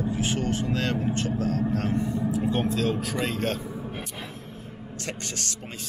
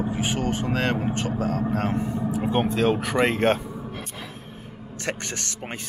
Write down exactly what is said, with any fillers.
You sauce on there. I'm going to top that up now. I've gone for the old Traeger Texas spice